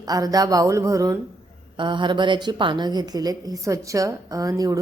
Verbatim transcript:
अर्धा बाउल भरून हरभऱ्याची पानं घेतलेली आहेत. ही स्वच्छ निवडून